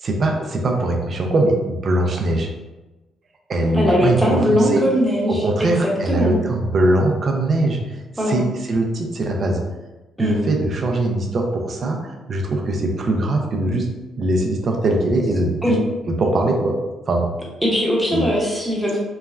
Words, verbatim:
C'est pas c'est pas pour être méchant ou quoi, mais Blanche-Neige, elle Elle n'a a pas le été teint blanc enfoncée. comme Au neige, contraire, elle a le exactement. teint blanc comme neige. C'est Ouais. c'est le titre, c'est la base. Le fait Mmh. de changer une histoire pour ça, je trouve que c'est plus grave que de juste laisser l'histoire telle qu'elle est et de juste Oui. ne pas en parler, quoi. Enfin Et puis au pire, heu, s'ils veulent